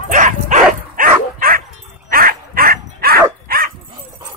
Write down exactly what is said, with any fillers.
(no speech)